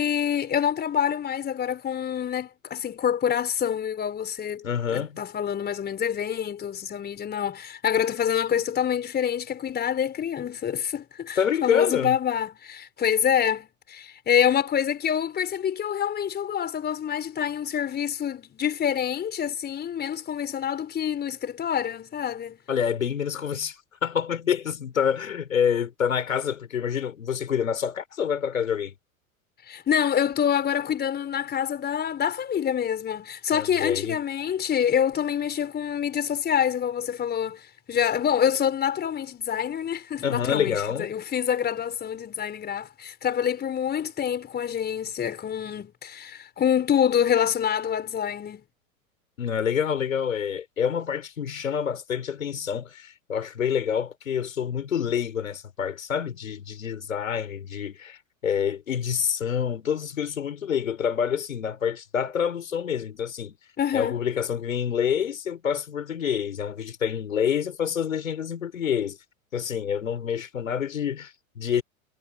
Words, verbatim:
E eu não trabalho mais agora com, né, assim, corporação, igual você é, Aham. tá falando, mais ou menos, eventos, social media, não. Agora eu tô fazendo uma coisa totalmente diferente, que é cuidar de crianças. Tá Famoso brincando? babá. Pois é. É uma coisa que eu percebi que eu realmente eu gosto. Eu gosto mais de estar em um serviço diferente, assim, menos convencional do que no escritório, sabe? Olha, é bem menos convencional mesmo. Tá, é, tá na casa, porque imagino, você cuida na sua casa ou vai pra casa de alguém? Não, eu tô agora cuidando na casa da, da família mesmo. Só que Ok. antigamente eu também mexia com mídias sociais, igual você falou. Já, bom, eu sou naturalmente designer, né? Aham, Naturalmente, quer dizer, legal. eu fiz a graduação de design gráfico. Trabalhei por muito tempo com agência, com, com tudo relacionado a design. Não, é legal, legal. É, é uma parte que me chama bastante atenção. Eu acho bem legal porque eu sou muito leigo nessa parte, sabe? De, de design, de é, edição, todas as coisas eu sou muito leigo. Eu trabalho assim na parte da tradução mesmo. Então, assim, é uma Aham. publicação que vem em inglês, eu passo em português. É um vídeo que está em inglês, eu faço as legendas em português. Então, assim, eu não mexo com nada de, de